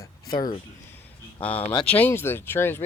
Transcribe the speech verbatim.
third. Um, I changed the transmission